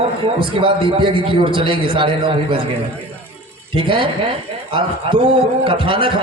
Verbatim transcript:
उसके बाद दीपिया की ओर चलेंगे। साढ़े नौ भी बज गए, ठीक है। अब तो कथानक